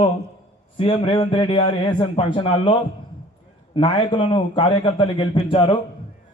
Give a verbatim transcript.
CM Revanth Reddy గారు ASN function హాల్లో నాయకులను కార్యకర్తలు గెలిపించారు.